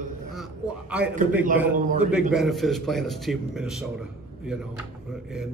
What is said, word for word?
Uh, well, I, the big, be the big benefit is playing this team in Minnesota, you know, and